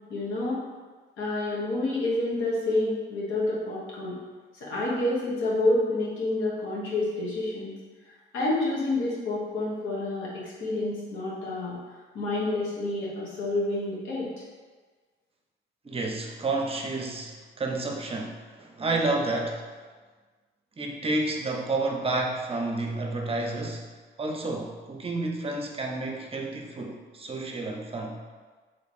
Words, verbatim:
You know, uh, a movie isn't the same without a popcorn. So I guess it's about making a conscious decisions. I am choosing this popcorn for uh, experience, not uh, mindlessly uh, solving it. Yes, conscious consumption. I love that. It takes the power back from the advertisers. Also, cooking with friends can make healthy food social and fun.